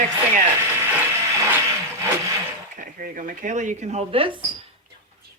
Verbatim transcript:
Mixing it. Okay, here you go, Michaela. You can hold this.